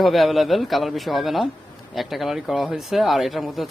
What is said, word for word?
হবে available, colour বেশি হবে না, একটা কালারই করা হয়েছে। আর এটার মধ্যে